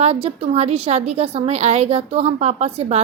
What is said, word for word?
बाद जब तुम्हारी शादी का समय आएगा तो हम पापा से बात